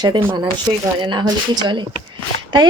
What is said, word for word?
সাথে মানানসই করে, না হলে কি চলে? তাই